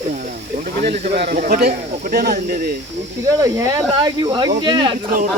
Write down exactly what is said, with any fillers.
ఒకటే ఒకటేనా ఉండేది